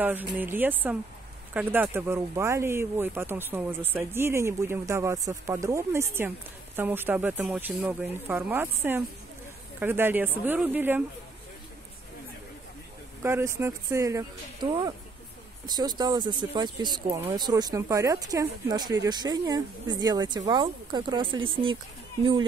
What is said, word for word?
Саженный лесом. Когда-то вырубали его и потом снова засадили. Не будем вдаваться в подробности, потому что об этом очень много информации. Когда лес вырубили в корыстных целях, то все стало засыпать песком. И в срочном порядке нашли решение сделать вал, как раз лесник Мюллер.